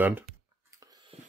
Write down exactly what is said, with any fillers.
dann